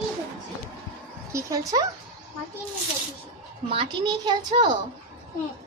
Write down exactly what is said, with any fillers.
কি খেলছো? মাটি নিয়ে খেলছো? মাটি নিয়ে খেলছো?